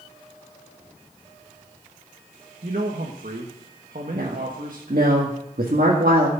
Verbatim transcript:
You know Home Free? Home India offers... No, with Mark Wilde,